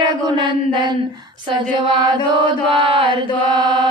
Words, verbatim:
रघुनंदन सजवा दो द्वार द्वार।